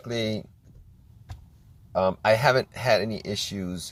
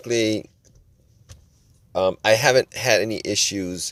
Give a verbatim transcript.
Basically, um, I haven't had any issues